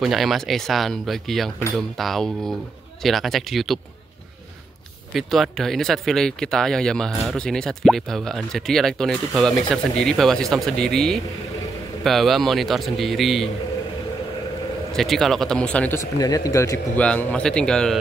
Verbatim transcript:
punya Mas Esan. Bagi yang belum tahu, silakan cek di YouTube. Itu ada, ini set fillet kita yang Yamaha, terus ini set fillet bawaan. Jadi Elektronit itu bawa mixer sendiri, bawa sistem sendiri, bawa monitor sendiri. Jadi kalau ketemu sound itu sebenarnya tinggal dibuang, maksudnya tinggal